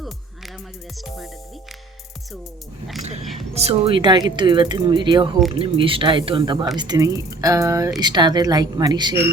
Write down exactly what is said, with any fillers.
ಆರಾಮಾಗಿ ರೆಸ್ಟ್ ಮಾಡಿದ್ವಿ. ಸೊ ಅಷ್ಟೇ. ಸೊ ಇದಾಗಿತ್ತು ಇವತ್ತಿನ ವಿಡಿಯೋ. ಹೋಪ್ ನಿಮ್ಗೆ ಇಷ್ಟ ಆಯಿತು ಅಂತ ಭಾವಿಸ್ತೀನಿ. ಇಷ್ಟ ಆದರೆ ಲೈಕ್ ಮಾಡಿ, ಶೇರ್